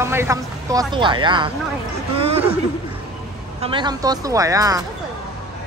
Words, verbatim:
ทำไมทำตัวสวยอ่ะทำไมทำตัวสวยอ่ะ